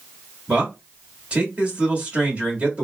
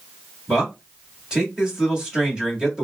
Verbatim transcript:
But take this little stranger and get the